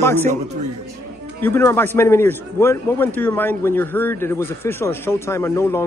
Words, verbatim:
Boxing. Over three years. You've been around boxing many, many years. What what went through your mind when you heard that it was official on Showtime and no longer